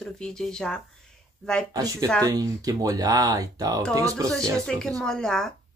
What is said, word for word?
outro vídeo e já vai precisar... Acho que tem que molhar e tal, tem os processos. Todos os dias tem que molhar.